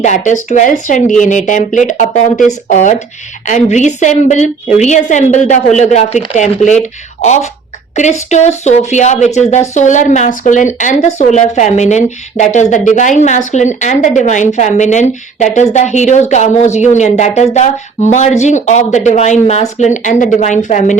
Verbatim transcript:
that is twelve strand D N A template upon this earth and reassemble, reassemble the holographic template of Christos Sophia, which is the solar masculine and the solar feminine, that is the divine masculine and the divine feminine, that is the Heros Gamos union, that is the merging of the divine masculine and the divine feminine.